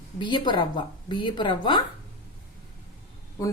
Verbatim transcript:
బియ్యపు రవ్వ బియ్యపు రవ్వ